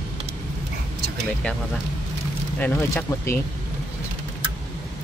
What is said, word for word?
Chắc cái mệt cam vào. Cái này nó hơi chắc một tí.